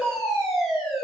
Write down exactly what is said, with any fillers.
(no speech)